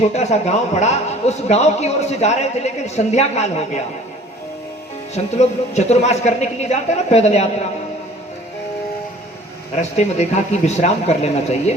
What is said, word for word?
छोटा सा गांव पड़ा, उस गांव की ओर से जा रहे थे, लेकिन संध्या काल हो गया। संत लोग चतुर्मास करने के लिए जाते हैं ना पैदल यात्रा, रास्ते में देखा कि विश्राम कर लेना चाहिए।